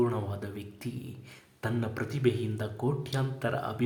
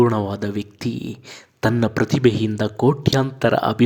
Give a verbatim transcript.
ಪೂರ್ಣವಾದ ವ್ಯಕ್ತಿ ತನ್ನ ಪ್ರತಿಭೆಯಿಂದ ಕೋಟ್ಯಾಂತರ ಅಭಿ